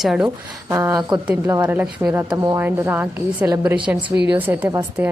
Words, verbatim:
వచ్చాడు. కొత్తింట్లో వరలక్ష్మి వ్రతము and Rakhi celebrations videos అయితే వస్తాయి.